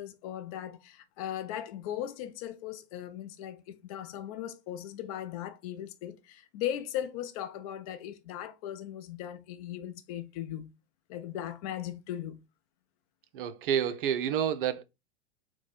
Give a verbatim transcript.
or that uh, that ghost itself was uh, means like if the someone was possessed by that evil spirit, they itself was talk about that if that person was done a evil spirit to you, like black magic to you. Okay, okay. You know that